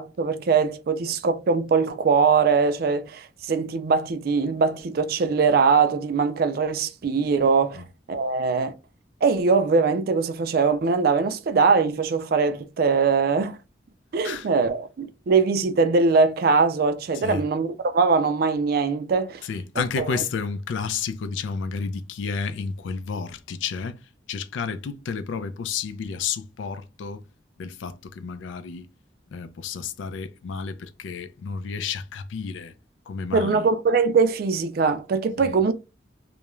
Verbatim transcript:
perché tipo ti scoppia un po' il cuore, cioè ti senti i battiti- il battito accelerato, ti manca il respiro. eh, e io ovviamente cosa facevo? Me ne andavo in ospedale, gli facevo fare tutte eh, le visite del caso, eccetera, Sì. non mi trovavano mai niente. Sì, anche Perché questo è un classico, diciamo, magari di chi è in quel vortice, cercare tutte le prove possibili a supporto del fatto che magari eh, possa stare male perché non riesce a capire come per una mai. componente fisica, perché poi Sì, comunque